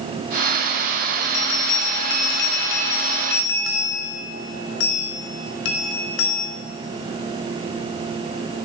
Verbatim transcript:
(no speech)